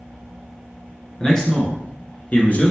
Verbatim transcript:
The next moment, he resumed